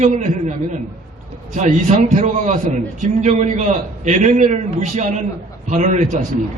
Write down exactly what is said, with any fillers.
경을 했느냐면은 자, 이 상태로 가서는 김정은이가 엘엔엘을 무시하는 발언을 했지 않습니까?